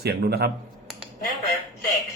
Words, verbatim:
เสียงดูนะครับ Number six